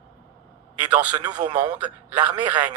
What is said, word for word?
Et dans ce nouveau monde, l'armée règne